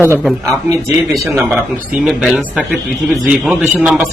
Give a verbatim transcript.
আপনি যে দেশের নাম্বার আপনার সিমে ব্যালেন্স থাকলে পৃথিবীর যে কোনো দেশের নাম্বার